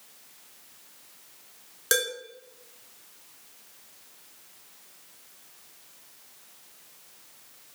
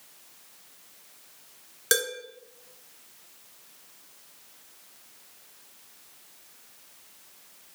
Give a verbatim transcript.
(no speech)